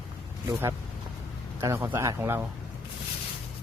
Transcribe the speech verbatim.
ดูครับการทำความสะอาดของเรา